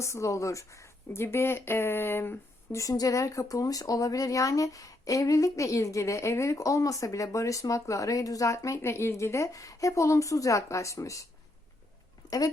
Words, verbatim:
nasıl olur gibi e, düşüncelere kapılmış olabilir. Yani evlilikle ilgili, evlilik olmasa bile barışmakla, arayı düzeltmekle ilgili hep olumsuz yaklaşmış. Evet,